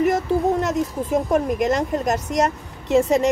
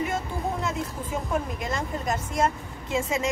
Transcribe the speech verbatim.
Tuvo una discusión con Miguel Ángel García, quien se negó